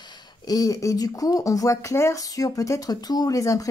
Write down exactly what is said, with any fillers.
Et, et du coup, on voit clair sur peut-être tous les impressions